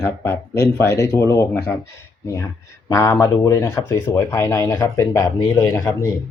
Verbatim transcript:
ครับปรับเล่นไฟได้ทั่วโลกนะครับนี่ฮะมามาดูเลยนะครับสวยๆภายในนะครับเป็นแบบนี้เลยนะครับนี่